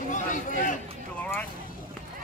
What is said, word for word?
Feel all right?